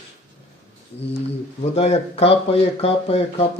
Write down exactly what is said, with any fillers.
І вода як капає, капає, капає.